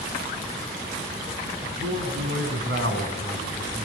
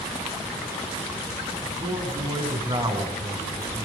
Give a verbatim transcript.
Muito, muito bravo.